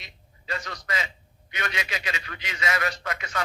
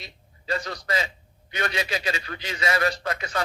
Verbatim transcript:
जैसे उसमें पीओजेके के रिफ्यूजीज हैं, वेस्ट पाकिस्तान